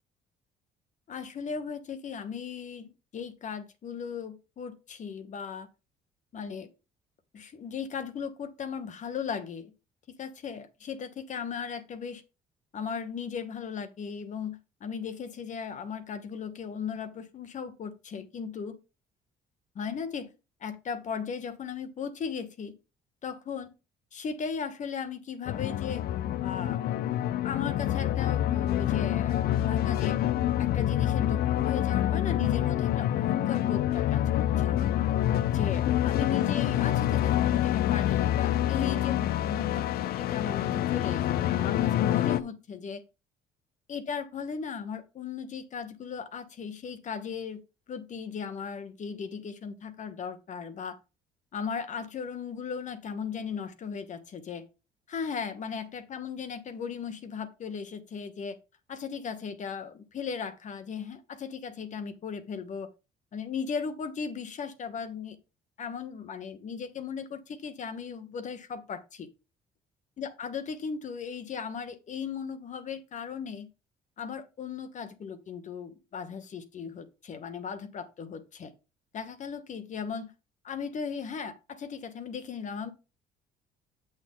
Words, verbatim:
আসলে হয়েছে কি আমি যেই কাজগুলো করছি বা মানে স যেই কাজগুলো করতে আমার ভালো লাগে, ঠিক আছে? সেটা থেকে আমার একটা বেশ আমার নিজের ভালো লাগে এবং আমি দেখেছি যে আমার কাজগুলোকে অন্যরা প্রশংসাও করছে। কিন্তু হয় না যে একটা পর্যায়ে যখন আমি পৌঁছে গেছি, তখন সেটাই আসলে আমি কিভাবে যে আ আমার কাছে একটা ওই যে হয় না যে একটা জিনিসের দক্ষ হয়ে যাওয়ার পর না নিজের মধ্যে একটা অহংকার বোধটা কাজ করছে। যে আমি নিজেই আচ্ছা ঠিক আছে আমি এটা পারি বা এই যে এটা আমার মধ্যে চলে এসেছে। আমার কাছে মনে হচ্ছে যে এটার ফলে না আমার অন্য যেই কাজগুলো আছে সেই কাজের প্রতি যে আমার যেই ডেডিকেশন থাকার দরকার বা আমার আচরণগুলো না কেমন জানি নষ্ট হয়ে যাচ্ছে যে হ্যাঁ, হ্যাঁ, মানে একটা কেমন জানি একটা গড়িমসি ভাব চলে এসেছে যে আচ্ছা ঠিক আছে এটা ফেলে রাখা যে হ্যাঁ, আচ্ছা ঠিক আছে এটা আমি করে ফেলবো। মানে নিজের উপর যে বিশ্বাসটা বা নি এমন মানে নিজেকে মনে করছি কি যে আমি বোধহয় সব পারছি। কিন্তু আদতে কিন্তু এই যে আমার এই মনোভাবের কারণে আমার অন্য কাজগুলো কিন্তু বাধা সৃষ্টি হচ্ছে, মানে বাধাপ্রাপ্ত হচ্ছে। দেখা গেল কি যেমন আমি তো এই হ্যাঁ, আচ্ছা ঠিক আছে আমি দেখে নিলাম।